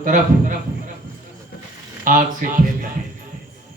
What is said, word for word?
तरफ आग से खेल रहे हैं।